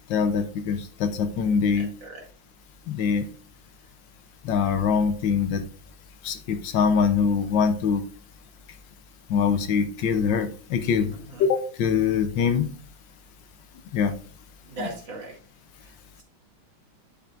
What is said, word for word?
tell that because that's something they they the wrong thing that s- if someone who want to I would say kill her I kill kill him yeah That's correct.